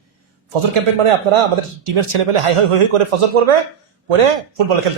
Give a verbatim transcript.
ফজর ক্যাম্পেইন মানে আপনারা আমাদের টিমের ছেলেপেলে হাই হাই হই হই করে ফজর করবে, পরে ফুটবল খেলতে